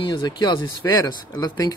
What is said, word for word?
aqui, ó, as esferas, elas têm que